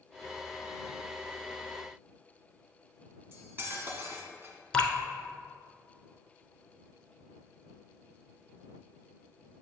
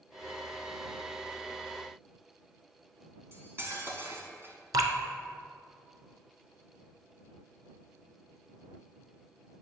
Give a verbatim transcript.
(no speech)